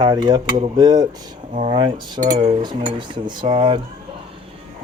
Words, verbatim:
tidy up a little bit. All right, so let's move this to the side.